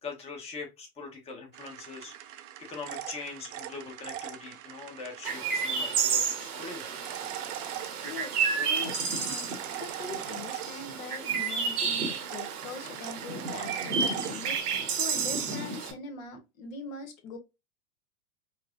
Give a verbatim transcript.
cultural shifts, political influences, economic change, and global connectivity, you know, that shape cinema towards its brilliance. Yes, I feel the same way, you know, we like also completely agree with you. To understand cinema, we must go